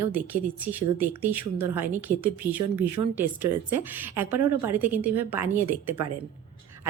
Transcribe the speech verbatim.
দেখিয়ে দিচ্ছি, শুধু দেখতেই সুন্দর হয়নি, খেতে ভীষণ ভীষণ টেস্ট হয়েছে। একবার হলো বাড়িতে কিন্তু এভাবে বানিয়ে দেখতে পারেন।